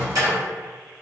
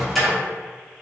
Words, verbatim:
(no speech)